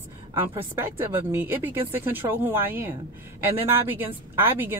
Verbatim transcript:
um, perspective of me, it begins to control who I am. And then I begin, I begin